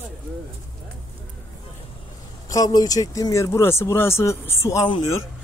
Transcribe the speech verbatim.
Kabloyu çektiğim yer burası. Burası su almıyor.